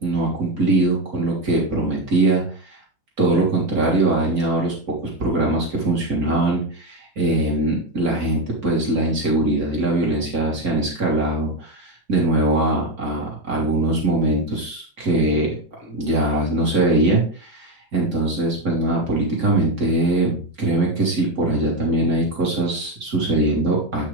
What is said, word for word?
no ha cumplido con lo que prometía, todo lo contrario, ha dañado los pocos programas que funcionaban. Em, la gente, pues la inseguridad y la violencia se han escalado de nuevo a, a algunos momentos que ya no se veían. Entonces, pues nada, políticamente, créeme que sí, por allá también hay cosas sucediendo.